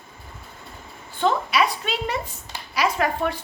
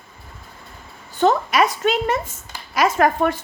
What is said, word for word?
So as train means, as refers